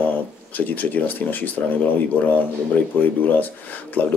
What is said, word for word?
A třetí třetina z té naší strany byla výborná, dobrý pohyb, důraz, tlak do